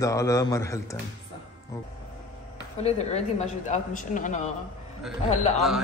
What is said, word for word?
على مرحلتين. صح. وليد already موجود اوت، مش انه انا هلا عم